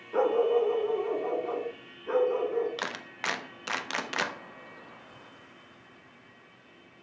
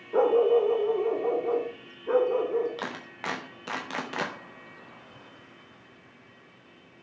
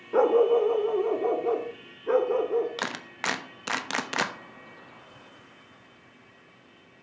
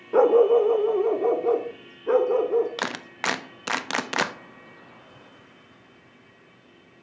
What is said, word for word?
(no speech)